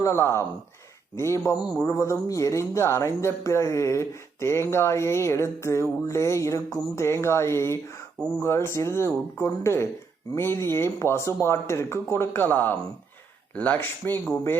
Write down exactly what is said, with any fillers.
கொள்ளலாம். தீபம் முழுவதும் எரிந்து அணைந்த பிறகு தேங்காயை எடுத்து உள்ளே இருக்கும் தேங்காயை உங்கள் சிறிது உட்கொண்டு மீதியை பசுமாட்டிற்கு கொடுக்கலாம். லக்ஷ்மி குபேர